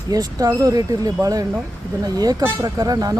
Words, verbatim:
ಎಷ್ಟಾದರೂ ರೇಟ್ ಇರಲಿ ಬಾಳೆಹಣ್ಣು, ಇದನ್ನು ಏಕ ಪ್ರಕಾರ ನಾನು